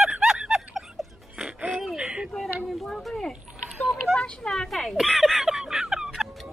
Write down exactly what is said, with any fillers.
Eh, tôi quay ra nhìn tôi về. Tôi mới bắt là cái.